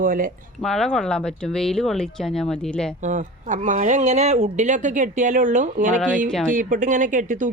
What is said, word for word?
പോലെ മഴ കൊള്ളാൻ പറ്റും, വെയിൽ കൊള്ളിക്കാഞ്ഞാ മതി അല്ലേ? മഴ ഇങ്ങനെ ഉഡിലൊക്കെ കെട്ടിയാലുള്ളൂ, ഇങ്ങനെ കീപ്പിട്ട് ഇങ്ങനെ കെട്ടി